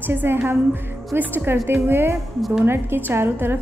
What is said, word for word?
अच्छे से हम ट्विस्ट करते हुए डोनट के चारों तरफ